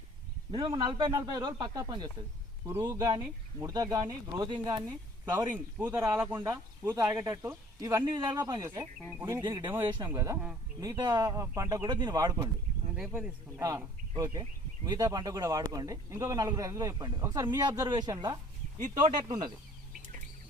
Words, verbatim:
Minimum నలభై నలభై రోజులు పక్కా పనిచేస్తుంది. పురుగు కానీ, ముడత కానీ, గ్రోతింగ్ కానీ, ఫ్లవరింగ్ పూత రాలకుండా పూత ఆగేటట్టు ఇవన్నీ విధాలుగా పనిచేస్తాయి. దీనికి డెమో చేసినాం కదా, మిగతా పంట కూడా దీన్ని వాడుకోండి. రేపే తీసుకుంటా. ఓకే, మిగతా పంట కూడా వాడుకోండి. ఇంకొక నలుగురు ఐదులో చెప్పండి. ఒకసారి మీ అబ్జర్వేషన్లో ఈ తోట ఎట్లున్నది?